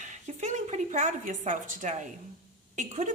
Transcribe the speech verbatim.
You're feeling pretty proud of yourself today. It could have